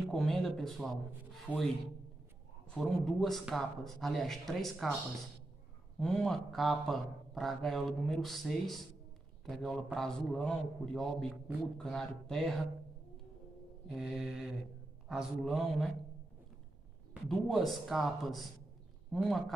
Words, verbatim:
encomenda, pessoal, foi, foram duas capas, aliás, três capas. Uma capa para a gaiola número seis, que é a gaiola para azulão, curió, bicudo, canário terra, é, azulão, né? Duas capas, uma capa